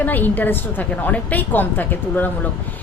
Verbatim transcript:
না, ইন্টারেস্টও থাকে না, অনেকটাই কম থাকে তুলনামূলক।